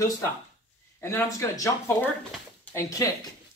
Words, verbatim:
he'll stop. And then I'm just going to jump forward and kick.